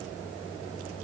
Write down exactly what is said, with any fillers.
(no speech)